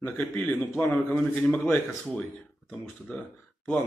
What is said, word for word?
накопили, но плановая экономика не могла их освоить, потому что, да, план